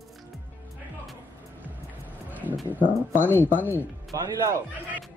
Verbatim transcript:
पानी पानी पानी लाओ।